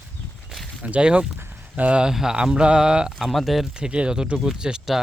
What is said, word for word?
যাই হোক, আমরা আমাদের থেকে যতটুকু চেষ্টা